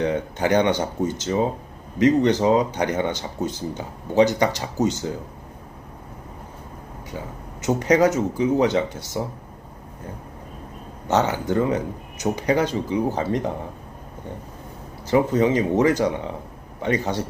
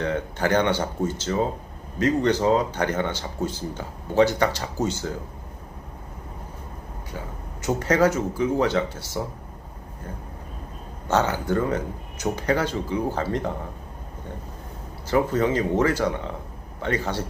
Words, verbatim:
다리 하나 잡고 있죠. 미국에서 다리 하나 잡고 있습니다. 모가지 딱 잡고 있어요. 자, 좁혀가지고 끌고 가지 않겠어? 예. 말 안 들으면 좁혀가지고 끌고 갑니다. 예. 트럼프 형님 오래잖아. 빨리 가서